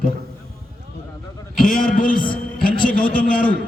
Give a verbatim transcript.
KR bulls కంచె గౌతమ్ గారు